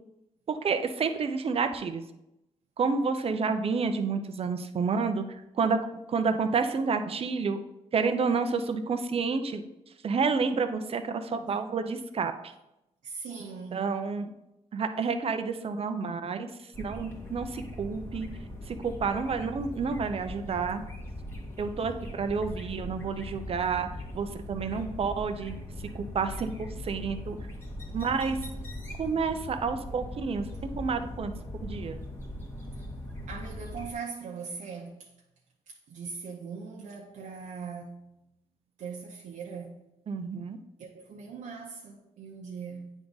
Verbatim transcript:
Porque sempre existem gatilhos. Como você já vinha de muitos anos fumando, quando, a- quando acontece um gatilho, querendo ou não, seu subconsciente relembra você aquela sua válvula de escape. Sim. Então, ra- recaídas são normais, não, não se culpe. Se culpar não vai, não, não vai lhe ajudar. Eu estou aqui para lhe ouvir, eu não vou lhe julgar. Você também não pode se culpar cem por cento, mas começa aos pouquinhos. Tem fumado quantos por dia? Amiga, eu confesso pra você, de segunda pra terça-feira, Uhum. eu fumei um maço em um dia.